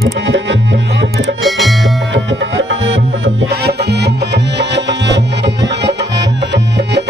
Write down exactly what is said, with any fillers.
(no speech)